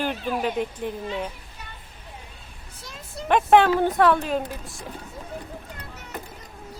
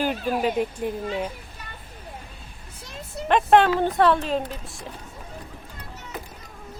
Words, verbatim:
Gördüm bebeklerini. Bak ben bunu sallıyorum bebişi.